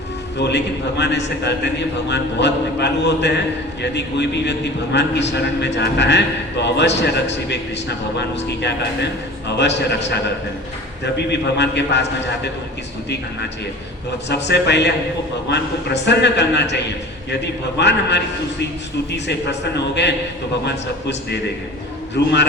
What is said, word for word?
तो लेकिन भगवान ऐसे करते नहीं है। भगवान बहुत कृपालु होते हैं। यदि कोई भी व्यक्ति भगवान की शरण में जाता है तो अवश्य रक्षिबे कृष्ण, भगवान उसकी क्या करते हैं, अवश्य रक्षा करते हैं। जब भी भगवान के पास में जाते तो उनकी स्तुति करना चाहिए। तो सबसे पहले हमको भगवान को प्रसन्न करना चाहिए। यदि भगवान हमारी स्तुति से प्रसन्न हो गए तो भगवान सब कुछ दे देंगे। ध्रुव